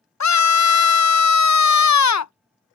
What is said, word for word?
(no speech)